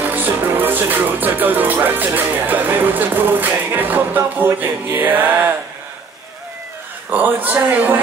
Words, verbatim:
ฉันรู้ฉันรู้เธอก็รู้รักฉันเนี่ยแต่ไม่รู้จะพูดไงงั้นคงต้องพูดอย่างเงี้ยโอ้ใจไว้